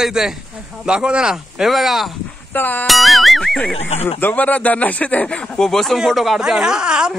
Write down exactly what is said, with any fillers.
इथे दाखवते ना, हे बघा जबरदस्त धरणाचे ते बसून फोटो काढते आम्ही.